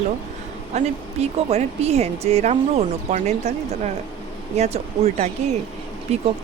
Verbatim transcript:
अनि पिकक होइन P hand चाहिँ राम्रो हुनुपर्ने नि त नि तर यहाँ चाहिँ उल्टा के पिकक